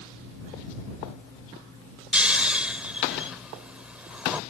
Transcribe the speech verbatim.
(no speech)